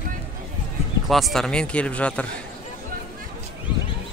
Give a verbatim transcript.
Класстармен келіп жатыр.